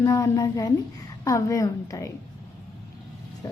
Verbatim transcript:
అన్నా కానీ అవే ఉంటాయి.